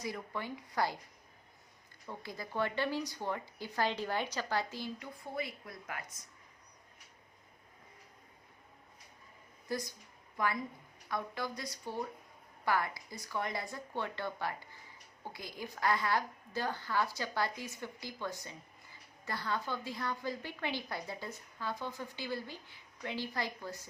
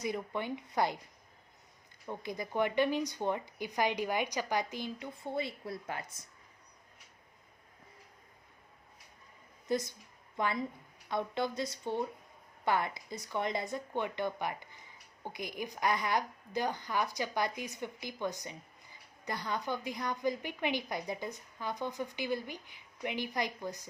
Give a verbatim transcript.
zero point five. Okay, the quarter means what? If I divide chapati into four equal parts, this one out of this four part is called as a quarter part. Okay, if I have the half chapati is fifty percent, the half of the half will be twenty-five, that is half of fifty will be twenty-five percent.